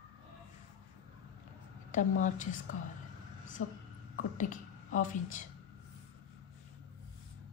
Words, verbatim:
ఇట్లా మార్క్ చేసుకోవాలి. So కుట్టుకి half inch